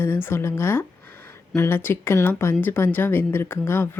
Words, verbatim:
அதுன்னு சொல்லுங்கள். நல்லா சிக்கன்லாம் பஞ்சு பஞ்சாக வெந்திருக்குங்க.